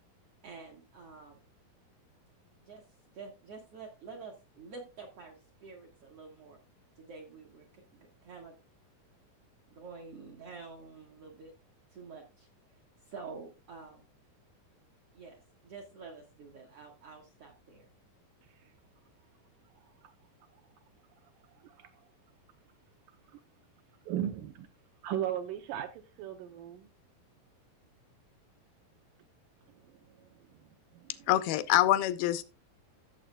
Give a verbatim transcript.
And um, just, just, just let, let us lift up our spirits a little more. Today we were kind of going down a little bit too much. So, um, yes, just let us do that. I'll, I'll stop there. Hello, Alicia. I could fill the room. Okay, I want to just